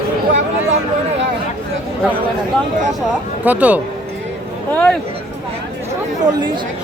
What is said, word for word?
কত? চল্লিশ।